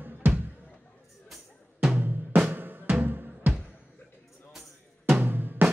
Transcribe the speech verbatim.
(no speech)